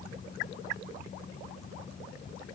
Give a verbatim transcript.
(no speech)